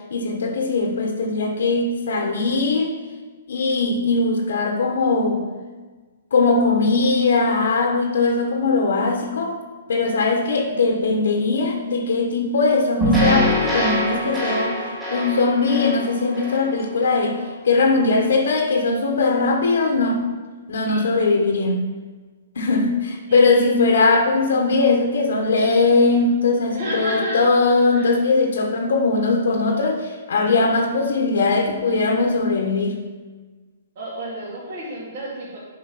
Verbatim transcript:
y siento que sí, pues tendría que salir y, y buscar como, como comida, agua y todo eso como lo básico, pero sabes que dependería de qué tipo de zombie sea, porque también es que sea un zombie, no sé si han visto la película de Guerra Mundial Z, de que son súper rápidos, no, no, no sobrevivirían. Pero si fuera un zombie de esos que son lentos, así todos tontos, que se chocan como unos con otros, habría más posibilidad de que pudiéramos sobrevivir.